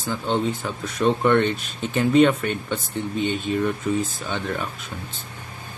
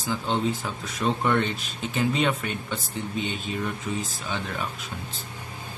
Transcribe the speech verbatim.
It's not always have to show courage. He can be afraid but still be a hero through his other actions.